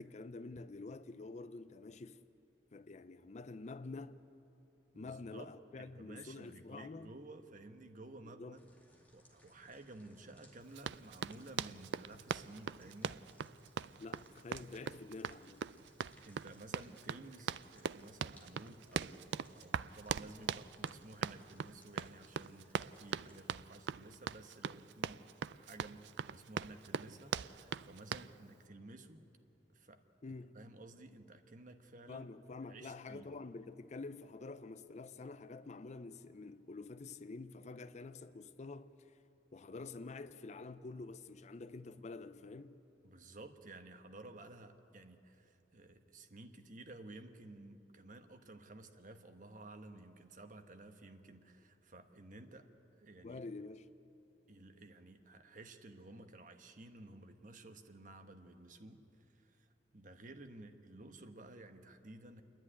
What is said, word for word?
الكلام ده منك دلوقتي اللي هو برضو انت ماشي في يعني عامة مبنى مبنى بقى بالظبط انت من صنع ماشي رجليك الفراعنة. جوه، فاهمني، جوه مبنى بالظبط. و- وحاجه منشاه كامله معموله من الاف السنين، فاهمني. لا تخيل انت قاعد في دماغك عامة. انت مثلا فيلمز مثلا عمود او أو طبعا لازم يبقى مسموح انك تلمسه يعني عشان في حاجات ما ينفعش تلمسها، بس لو في حاجه مسموح انك تلمسها فمثلا انك تلمسه ف امم فاهم قصدي، انت اكنك فعلا فاهمك فاهمك لا عشت حاجة طبعا انت بتتكلم في حضارة خمسة آلاف سنة، حاجات معمولة من س... من ألوفات السنين، ففجأة تلاقي نفسك وسطها وحضارة سمعت في العالم كله بس مش عندك انت في بلدك، فاهم؟ بالظبط. يعني حضارة بقالها يعني آه، سنين كتيرة، ويمكن كمان أكتر من خمس تلاف، الله أعلم، يمكن سبعة آلاف يمكن. فإن أنت يعني وارد يا باشا. ال- يعني عشت اللي هم كانوا عايشين، إن هم بيتمشوا وسط المعبد ويلمسوه. ده غير إن الأقصر بقى يعني تحديدا